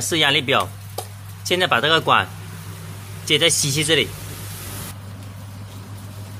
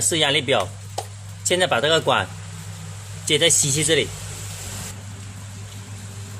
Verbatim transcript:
是压力表。现在把这个管接在吸气这里。